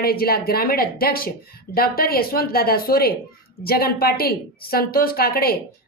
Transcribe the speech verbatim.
जिला ग्रामीण अध्यक्ष डॉक्टर यशवंत दादा सोरे, जगन पाटील, संतोष काकडे,